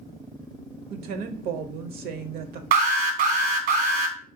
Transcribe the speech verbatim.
Lieutenant Baldwin saying that the